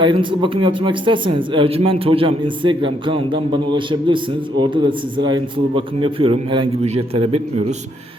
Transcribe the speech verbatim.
Ayrıntılı bakım yaptırmak isterseniz Ercüment Hocam Instagram kanalından bana ulaşabilirsiniz. Orada da sizlere ayrıntılı bakım yapıyorum. Herhangi bir ücret talep etmiyoruz.